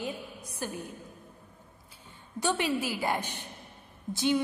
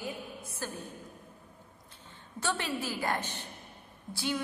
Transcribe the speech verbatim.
ਸਵੇਰ। ਦੋ ਬਿੰਦੀ ਡੈਸ਼ ਜਿਵੇਂ